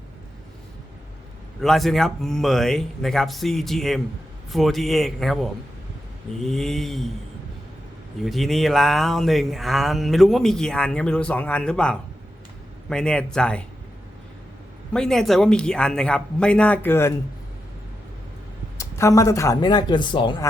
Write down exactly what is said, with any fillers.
ลายเซ็นครับเหมยนะครับ ซี จี เอ็ม สี่สิบแปดนะครับผมนี่อยู่ที่นี่แล้วหนึ่งอันไม่รู้ว่ามีกี่อันก็ไม่รู้สองอันหรือเปล่าไม่แน่ใจไม่แน่ใจว่ามีกี่อันนะครับไม่น่าเกินถ้ามาตรฐานไม่น่าเกินสองอัน